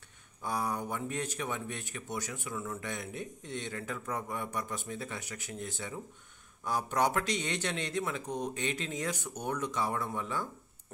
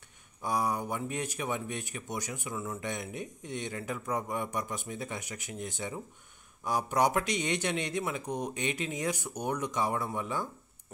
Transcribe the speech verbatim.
One BHK one BHK portions రెండు ఉంటాయండి. ఇది రెంటల్ పర్పస్ మీద కన్స్ట్రక్షన్ చేశారు. ప్రాపర్టీ ఏజ్ అనేది మనకు ఎయిటీన్ ఇయర్స్ ఓల్డ్ కావడం వల్ల